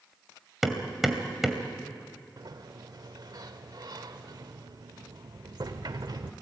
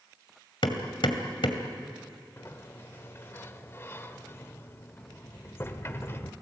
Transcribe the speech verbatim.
(no speech)